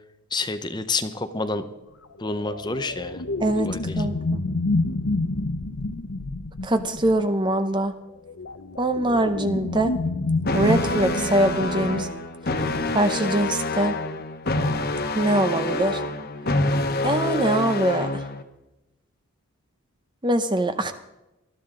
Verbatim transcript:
şeyde iletişim kopmadan bulunmak zor iş yani. Evet Kolay değil. kanka. Katılıyorum valla. Onun haricinde red flag sayabileceğimiz karşı cinste ne olabilir? Yani abi. Mesela